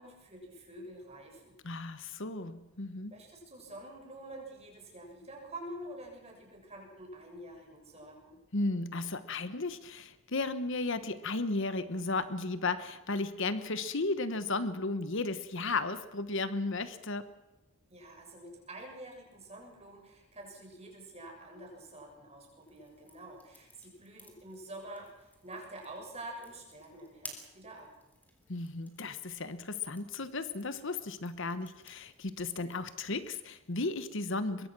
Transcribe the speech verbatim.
für die Vögel reifen. Ach so. Mhm. Möchtest du Sonnenblumen, die jedes Jahr wiederkommen oder lieber die bekannten einjährigen Sorten? Hm, also eigentlich wären mir ja die einjährigen Sorten lieber, weil ich gern verschiedene Sonnenblumen jedes Jahr ausprobieren möchte. Ja, also mit einjährigen Sonnenblumen kannst du jedes Jahr andere Sorten ausprobieren, genau. Sie blühen im Sommer nach der Aussaat und sterben im Herbst wieder ab. Mhm, das ist ja interessant zu wissen. Das wusste ich noch gar nicht. Gibt es denn auch Tricks, wie ich die Sonnenblumen